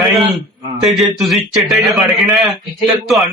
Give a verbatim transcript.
ਨਹੀਂ ਤੇ ਜੇ ਤੁਸੀਂ ਚਿੱਟੇ 'ਚ ਵੜ ਗਏ ਨਾ ਤੇ ਤੁਹਾਨੂੰ